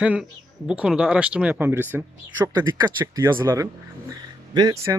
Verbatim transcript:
Sen bu konuda araştırma yapan birisin. Çok da dikkat çekti yazıların. Ve sen